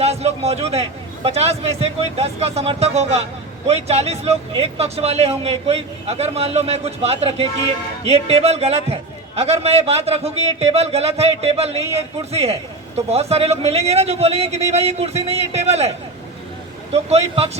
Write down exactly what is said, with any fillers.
पचास लोग मौजूद हैं, पचास में से कोई दस का समर्थक होगा, कोई चालीस लोग एक पक्ष वाले होंगे। कोई अगर मान लो मैं कुछ बात रखे कि ये टेबल गलत है, अगर मैं ये बात रखूं कि ये टेबल गलत है, ये टेबल नहीं है, कुर्सी है, तो बहुत सारे लोग मिलेंगे ना जो बोलेंगे कि नहीं भाई ये कुर्सी नहीं, ये टेबल है। तो कोई पक्ष